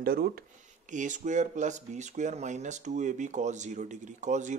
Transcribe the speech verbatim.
Under root A square plus B square minus two A B cos zero degree. Cos zero